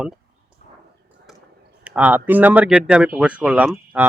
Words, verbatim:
তিন নম্বর গেট দিয়ে আমি প্রবেশ করলাম।